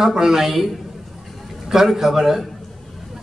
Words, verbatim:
प्रणयी कर खबर